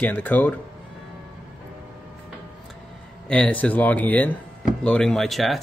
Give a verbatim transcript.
Scan the code. And it says logging in, loading my chat.